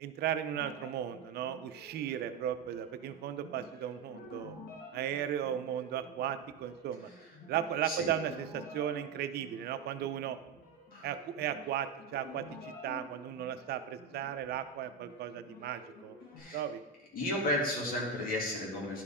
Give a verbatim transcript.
Entrare in un altro mondo, no, uscire proprio da perché in fondo passi da un mondo aereo a un mondo acquatico, insomma. L'acqua l'acqua dà Sì. una sensazione incredibile, no, quando uno è acqu è acquati c'ha acquaticità, quando uno la sa apprezzare, l'acqua è qualcosa di magico, trovi? Io penso sempre di essere come